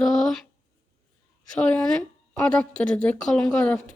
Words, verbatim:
Da şöyle yani adaptörü de kalın adaptör.